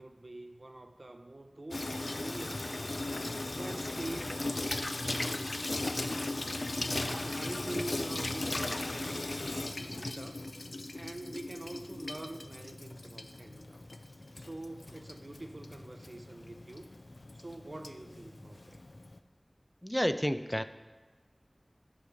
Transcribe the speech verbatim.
would be one of the more those and we can also learn many things about Canada. So it's a beautiful conversation with you. So what do you think about it? Yeah, I think